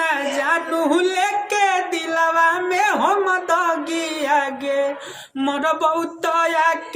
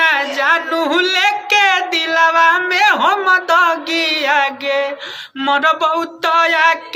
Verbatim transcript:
जादू लेके दिलवा में हम दगी आगे मोर बहुत